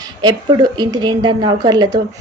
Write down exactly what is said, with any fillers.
ఎప్పుడు ఇంటి నిండా నౌకర్లతో